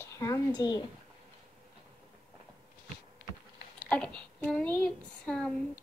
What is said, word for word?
candy. Okay, you'll need some